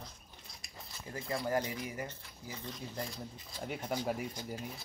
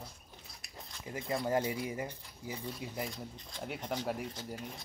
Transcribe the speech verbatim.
ये तो क्या मज़ा ले रही है। इधर ये दूध की हिस्सा इसमें दूध अभी ख़त्म कर देगी थोड़ी देर में।